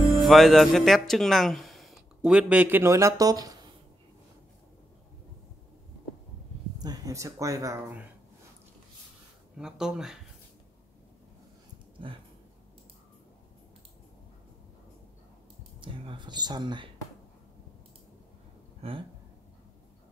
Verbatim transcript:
Bây giờ sẽ test chức năng u ét bê kết nối laptop. Này, em sẽ quay vào laptop này. Đây. Em vào phần sân này. Đấy.